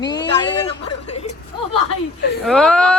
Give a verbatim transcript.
मी ओ भाई ओ